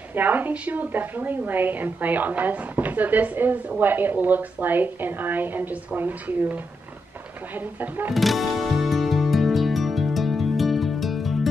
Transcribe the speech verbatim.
Now I think she will definitely lay and play on this. So this is what it looks like, and I am just going to go ahead and set it up.